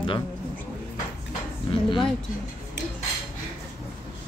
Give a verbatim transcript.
Да? Наливають?